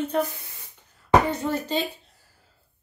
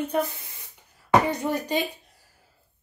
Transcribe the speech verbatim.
Here's really thick.